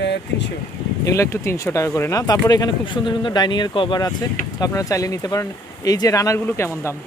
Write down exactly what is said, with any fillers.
তিনশো, এগুলো একটু তিনশো টাকা করে না। তারপরে এখানে খুব সুন্দর সুন্দর ডাইনিং এর কভার আছে, তো আপনারা চাইলে নিতে পারেন। এই যে রানারগুলো কেমন দাম?